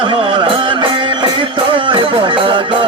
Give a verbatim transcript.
হৰানিলি তই বহাগ